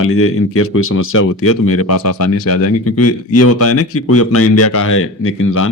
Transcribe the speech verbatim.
मान लीजिए in case कोई समस्या होती है तो मेरे पास आसानी से आ जाएंगे, क्योंकि ये होता है ना कि कोई अपना इंडिया का है एक इंसान